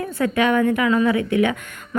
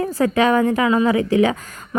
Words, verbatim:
Set ആവാഞ്ഞിട്ടാണോ എന്നറിയത്തില്ല.